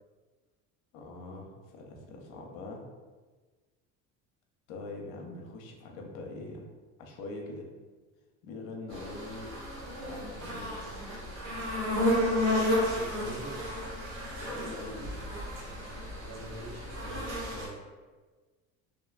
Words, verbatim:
اه فلاسفة صعبة. طيب يا عم نخش في حاجات بقى ايه عشوائية كده. مين غنى أغنية أحمد كامل؟ فيروز ولا ويجز ولا شيرين ولا تامر؟